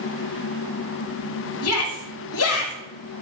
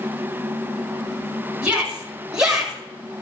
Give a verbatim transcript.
Yes! Yes!